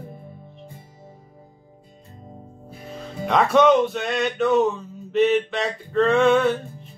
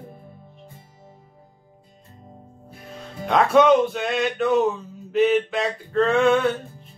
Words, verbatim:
I closed that door and bid back the grudge.